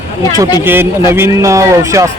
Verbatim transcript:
छोटी के नवीन वंश